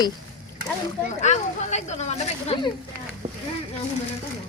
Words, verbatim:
Aku kan lagi tuh nama ada